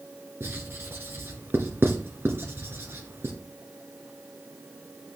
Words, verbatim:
(no speech)